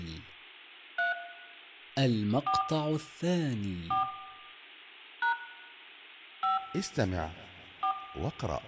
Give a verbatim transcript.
المقطع الثاني. استمع واقرأ.